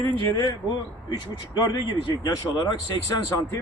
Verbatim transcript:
Girince de bu üç buçuk dörde girecek yaş olarak seksen santim.